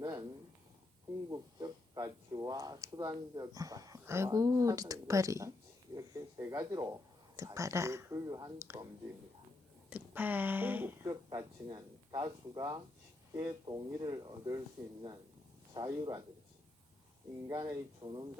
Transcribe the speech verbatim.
궁극적 가치와 수단적 가치, 아이고 우리 득파리 이렇게 세 가지로 득파라 분류한 범주입니다. 득파. 궁극적 가치는 다수가 쉽게 동의를 얻을 수 있는 자유라든지 인간의 존엄